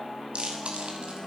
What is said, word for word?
(no speech)